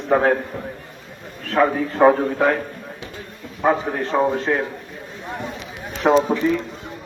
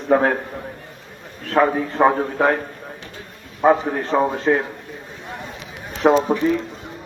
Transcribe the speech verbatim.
ইসলামের সার্বিক সহযোগিতায় আজকের এই সমাবেশের সভাপতি